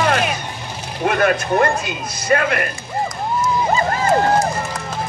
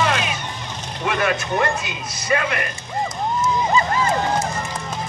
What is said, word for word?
with a twenty-seven.